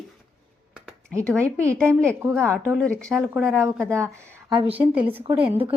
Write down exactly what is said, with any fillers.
ఇటువైపు ఈ టైంలో ఎక్కువగా ఆటోలు రిక్షాలు కూడా రావు కదా. ఆ విషయం తెలిసి కూడా ఎందుకు